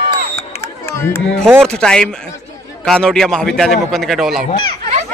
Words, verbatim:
Fourth time Kanodia महाविद्यालय Mukundgarh all out.